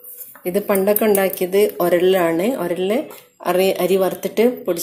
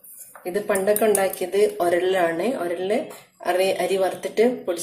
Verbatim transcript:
ഇത് പണ്ടൊക്കെ ഉണ്ടാക്കിയത് ഒരലിലാണ്. ഒരലില് അരി അരി വറുത്തിട്ട് പൊടിച്ച്